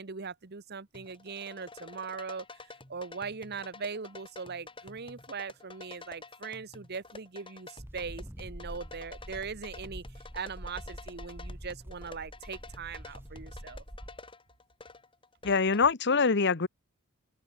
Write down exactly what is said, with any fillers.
do we have to do something again or tomorrow, or why you're not available. So like green flag for me is like friends who definitely give you space and know there there isn't any animosity when you just want to like take time out for yourself. Yeah, you know, I totally agree.